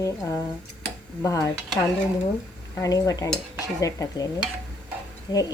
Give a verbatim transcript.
भात तांदूळ धुवून आणि वाटाणे शिजत टाकलेले हे